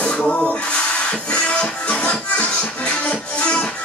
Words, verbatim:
cool.